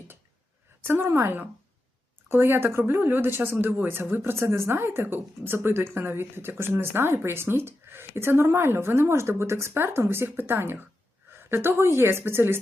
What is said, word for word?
Це нормально. Коли я так роблю, люди часом дивуються. Ви про це не знаєте? Запитують мене в відповідь. Я кажу, не знаю, поясніть. І це нормально. Ви не можете бути експертом в усіх питаннях. Для того і є спеціалісти.